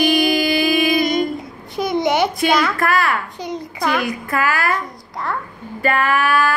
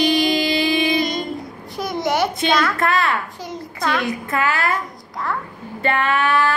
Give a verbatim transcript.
चिलका चिलका चिलका दा